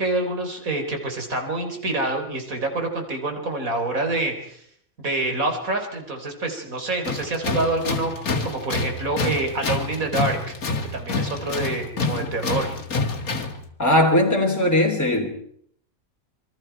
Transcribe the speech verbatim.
hay algunos eh, que pues está muy inspirado y estoy de acuerdo contigo en, como en la obra de, de Lovecraft. Entonces pues no sé, no sé si has jugado alguno como por ejemplo eh, Alone in the Dark, que también es otro de, como de terror. Ah, cuéntame sobre ese.